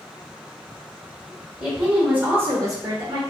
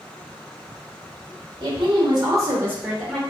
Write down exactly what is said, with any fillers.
The opinion was also whispered that my